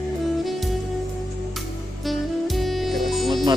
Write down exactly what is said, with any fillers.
(no speech)